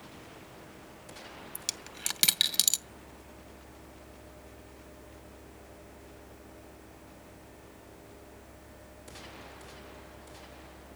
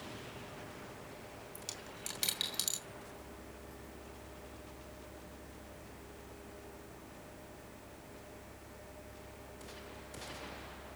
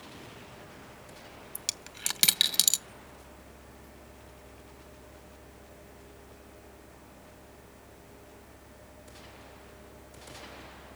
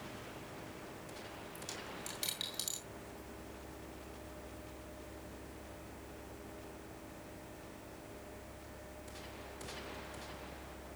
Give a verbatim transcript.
(no speech)